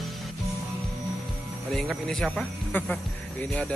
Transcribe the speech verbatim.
Ada ingat ini siapa? Ini ada